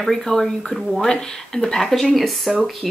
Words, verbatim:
every color you could want, and the packaging is so cute.